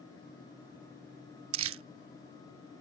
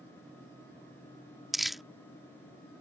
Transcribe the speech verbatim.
(no speech)